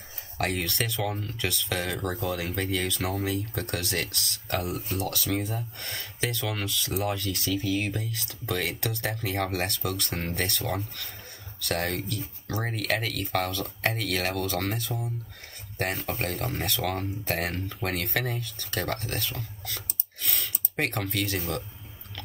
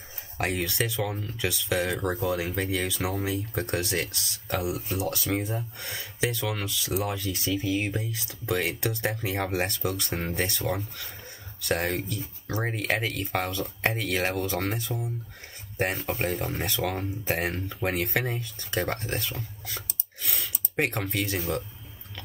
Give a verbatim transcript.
I use this one just for recording videos normally because it's a lot smoother. This one's largely C P U based, but it does definitely have less bugs than this one. So you really edit your files, edit your levels on this one, then upload on this one, then when you're finished, go back to this one. It's a bit confusing, but